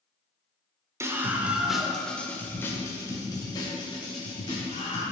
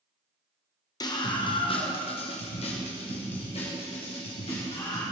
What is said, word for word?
(no speech)